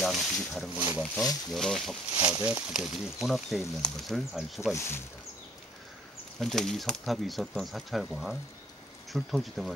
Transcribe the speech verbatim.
양식이 다른 걸로 봐서 여러 석탑의 부대들이 혼합되어 있는 것을 알 수가 있습니다. 현재 이 석탑이 있었던 사찰과 출토지 등을